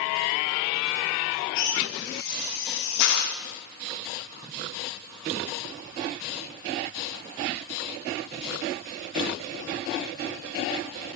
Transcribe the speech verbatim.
(no speech)